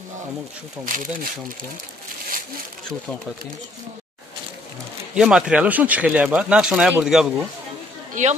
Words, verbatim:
अमुक شوفهم بوده نشون میدم شوفهم قطعی یه ماتریالشون چه خیلی عباد نقشون های بردگاه بگو